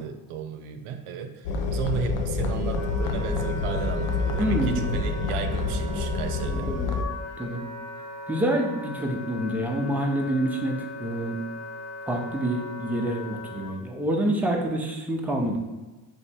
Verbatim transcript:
Doğumlu büyüme, evet. Mesela o da hep senin anlattıklarına benzer hikayeler anlatıyor. Demek ki çok hani yaygın bir şeymiş Kayseri'de. Tabii. Güzel bir çocukluğumdu ya. O mahalle benim için hep e, farklı bir yere oturuyor. Oradan hiç arkadaşım kalmadı.